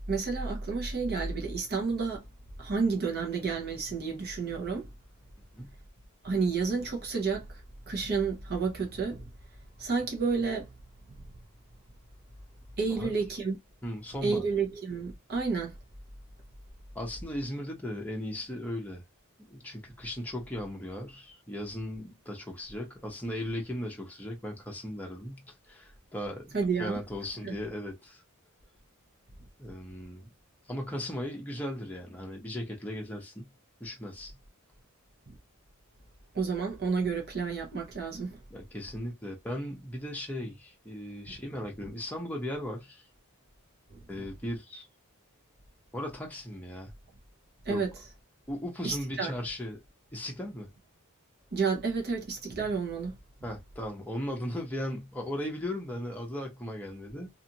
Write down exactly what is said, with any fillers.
Mesela aklıma şey geldi bile İstanbul'da hangi dönemde gelmelisin diye düşünüyorum. Hani yazın çok sıcak, kışın hava kötü. Sanki böyle Eylül, Bahar. Ekim, Hmm, sonbahar. Eylül, Ekim, aynen. Aslında İzmir'de de en iyisi öyle. Çünkü kışın çok yağmur yağar. Yazın da çok sıcak. Aslında Eylül, Ekim de çok sıcak. Ben Kasım derdim. Daha Hadi ya. garanti olsun diye. Evet. Im, Ama Kasım ayı güzeldir yani. Hani bir ceketle gezersin. Üşümezsin. O zaman ona göre plan yapmak lazım. Ya kesinlikle. Ben bir de şey, e, şeyi merak ediyorum. İstanbul'da bir yer var. E, bir, orada Taksim mi ya? Yok. Evet. U upuzun bir İstiklal. çarşı. İstiklal mi? Can, evet evet İstiklal olmalı. Ha tamam. Onun adını bir an orayı biliyorum da hani adı aklıma gelmedi.